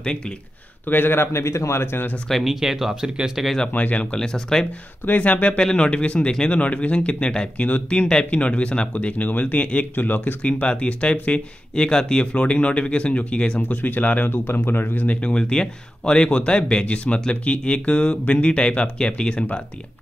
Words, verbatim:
हैं क्लिक। तो गाइस अगर आपने अभी तक हमारा चैनल सब्सक्राइब नहीं किया है तो आपसे रिक्वेस्ट है गाइस आप हमारे चैनल को कर लें सब्सक्राइब। तो गाइस यहाँ पे आप पहले नोटिफिकेशन देख लें। तो नोटिफिकेशन कितने टाइप की, तो तीन टाइप की नोटिफिकेशन आपको देखने को मिलती है। एक जो लॉक स्क्रीन पर आती है इस टाइप से, एक आती है फ्लोटिंग नोटिफिकेशन जो कि गाइस हम कुछ भी चला रहे हो तो ऊपर हमको नोटिफिकेशन देखने को मिलती है, और एक होता है बैजिस मतलब कि एक बिंदी टाइप आपकी एप्लीकेशन पर आती है।